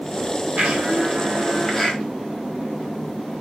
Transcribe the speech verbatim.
(no speech)